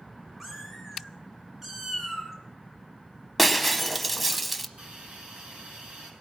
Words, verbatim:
(no speech)